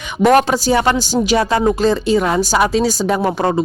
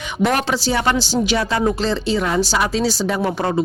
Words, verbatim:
bahwa persiapan senjata nuklir Iran saat ini sedang memproduksi